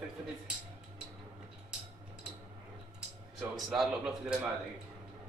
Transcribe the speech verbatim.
So, it's not a lot of the